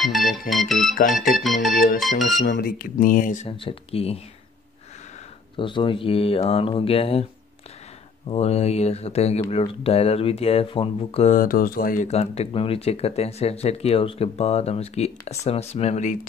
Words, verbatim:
देखें कि contact memory और एसएमएस मेमोरी कितनी है सनसेट की। दोस्तों ये ऑन हो गया है और ये देख सकते हैं कि ब्लूटूथ डायलर भी दिया है फ़ोन बुक। दोस्तों ये कॉन्टेक्ट मेमोरी चेक करते हैं सनसेट की और उसके बाद हम इसकी एसएमएस मेमोरी